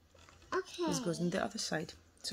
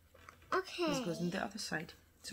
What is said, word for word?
Okay. This goes on the other side.